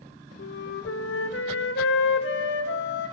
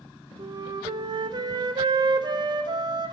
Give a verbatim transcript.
(no speech)